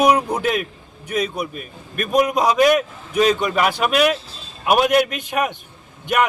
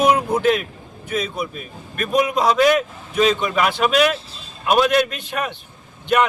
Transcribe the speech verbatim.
বিপুল ভোটে জয়ী করবে, বিপুলভাবে জয়ী করবে। আসামে আমাদের বিশ্বাস যে